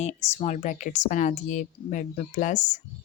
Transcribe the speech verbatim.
small brackets बना दिए, bed में प्लस